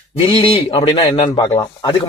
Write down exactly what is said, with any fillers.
வில்லி அப்படின்னா என்னன்னு பார்க்கலாம். அதுக்கு